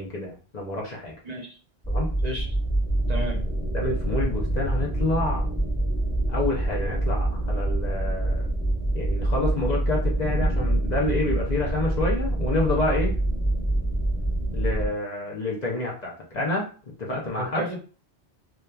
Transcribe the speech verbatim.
كده لو ما وراكش حاجه. ماشي تمام. قشطه تمام. نتقابل في مول البستان. هنطلع اول حاجه نطلع على ال يعني نخلص موضوع الكارت بتاعي ده عشان ده اللي ايه بيبقى فيه رخامه شويه، ونفضل بقى ايه ل... للتجميع بتاعتك. انا اتفقت مع حد